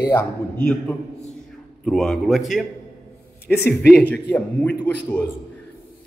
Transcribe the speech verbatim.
terno, bonito. Outro ângulo aqui. Esse verde aqui é muito gostoso.